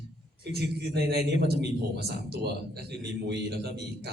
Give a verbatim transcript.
คือคือในในนี้มันจะมีโผล่มาสามตัวก็คือมีมุยแล้วก็มี